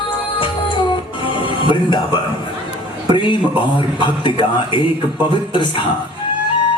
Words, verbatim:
वृंदावन प्रेम और भक्ति का एक पवित्र स्थान।